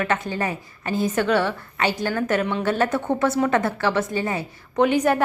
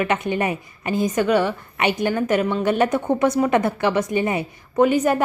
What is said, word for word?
टाकलेला आहे आणि हे सगळं ऐकल्यानंतर मंगलला तर खूपच मोठा धक्का बसलेला आहे. पोलीस आता